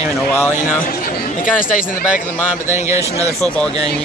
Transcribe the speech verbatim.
in a while, you know. It kind of stays in the back of the mind, but then you get another football game.